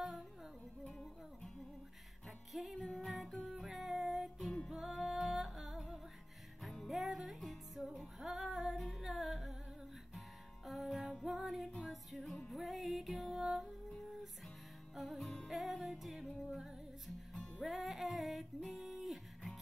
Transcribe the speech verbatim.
I came in like a wrecking ball. I never hit so hard in love. All I wanted was to break your walls. All you ever did was wreck me.